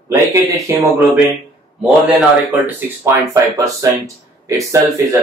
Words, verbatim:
Glycated hemoglobin more than or equal to six point five percent itself is a